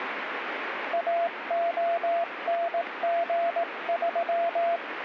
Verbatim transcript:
(no speech)